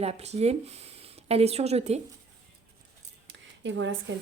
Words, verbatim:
la plier. Elle est surjetée. Et voilà ce qu'elle